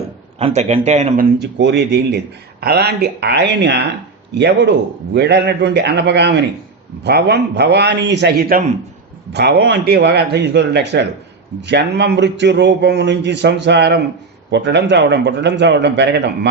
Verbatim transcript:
అంతకంటే ఆయన మన నుంచి కోరేది ఏం లేదు. అలాంటి ఆయన ఎవడు విడనటువంటి అనపగామని భవం భవానీ సహితం. భవం అంటే బాగా అర్థం చేసుకోవాలి అక్షరాలు. జన్మ మృత్యు రూపం నుంచి సంసారం, పుట్టడం చావడం పుట్టడం చావడం పెరగడం